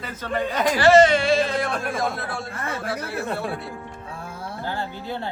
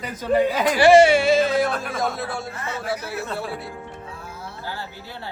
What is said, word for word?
tension নাই এই already already already